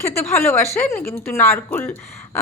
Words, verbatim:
খেতে ভালোবাসে, কিন্তু নারকেল